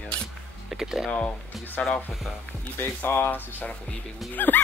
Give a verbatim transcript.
Yeah. Look at that. You know, you start off with the eBay sauce, you start off with eBay weed.